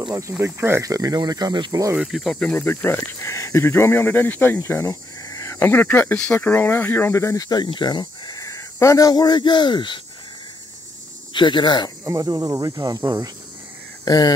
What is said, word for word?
Look like some big cracks. Let me know in the comments below if you thought them were big cracks. If you join me on the Danny Staton channel, I'm going to track this sucker on out here on the Danny Staton channel. Find out where he goes. Check it out. I'm going to do a little recon first. And